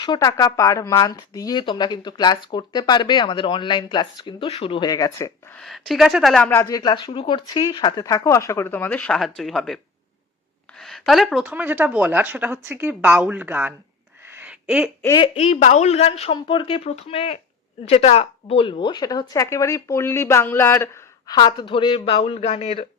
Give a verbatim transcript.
একশো টাকা per month দিয়ে তোমরা কিন্তু ক্লাস করতে পারবে। আমাদের অনলাইন ক্লাস কিন্তু শুরু হয়ে গেছে। ঠিক আছে, তাহলে আমরা আজকে ক্লাস শুরু করছি, সাথে থাকো, আশা করি তোমাদের সাহায্যই হবে। তাহলে প্রথমে যেটা বলার সেটা হচ্ছে কি বাউল গান। এই বাউল গান সম্পর্কে প্রথমে যেটা বলবো সেটা হচ্ছে একেবারেই পল্লী বাংলার হাত ধরে বাউল গানের